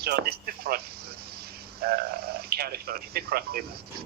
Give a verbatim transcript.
So this is the correct uh, character, the correct event.